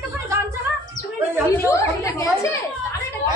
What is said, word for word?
তুমি